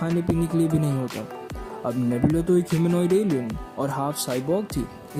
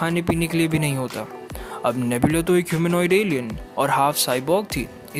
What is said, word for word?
खाने पीने के लिए भी नहीं होता। अब नेबुला तो एक ह्यूमनॉइड एलियन और हाफ साइबॉर्ग थी,